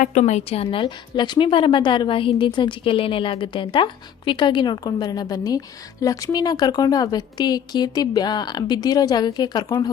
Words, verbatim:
Back to my channel. Lakshmi ಬಾರಮ್ಮ ಧಾರಾವಾಹಿ ಹಿಂದಿನ ಸಂಚಿಕೆಯಲ್ಲಿ ಏನೆಲ್ಲಾಗುತ್ತೆ ಅಂತ ಕ್ವಿಕ್ಕಾಗಿ ನೋಡ್ಕೊಂಡು ಬರೋಣ ಬನ್ನಿ. ಲಕ್ಷ್ಮೀನ ಕರ್ಕೊಂಡು ಆ ವ್ಯಕ್ತಿ ಕೀರ್ತಿ ಬಿದ್ದಿರೋ ಜಾಗಕ್ಕೆ ಕರ್ಕೊಂಡು